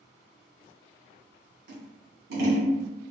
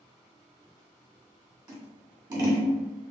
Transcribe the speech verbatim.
(no speech)